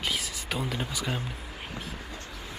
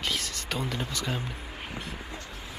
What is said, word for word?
Лиза, с Донда не пускаем.